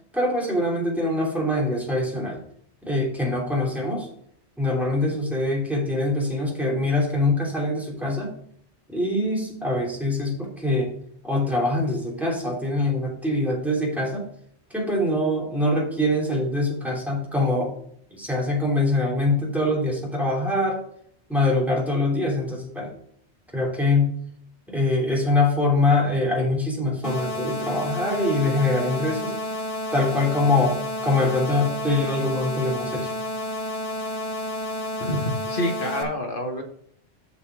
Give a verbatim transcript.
pero pues seguramente tiene una forma de ingreso adicional eh, que no conocemos. Normalmente sucede que tienes vecinos que miras que nunca salen de su casa y s- a veces es porque o trabajan desde casa o tienen alguna actividad desde casa que pues no, no requieren salir de su casa como se hace convencionalmente todos los días a trabajar, madrugar todos los días. Entonces, bueno, creo que eh, es una forma, eh, hay muchísimas formas de trabajar y de generar ingresos, tal cual como, como de pronto tú y yo en algún momento lo hemos hecho. Sí, claro, ahora